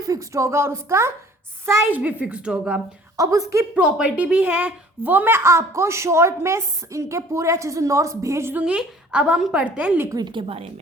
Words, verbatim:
Fixed होगा और उसका साइज भी फिक्स्ड होगा। अब उसकी प्रॉपर्टी भी है, वो मैं आपको शॉर्ट में इनके पूरे अच्छे से नोट्स भेज दूंगी। अब हम पढ़ते हैं लिक्विड के बारे में।